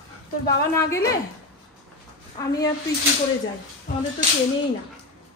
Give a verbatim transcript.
তোর বাবা না গেলে আমি আর তুই কি করে যাই, আমাদের তো চেনেই না।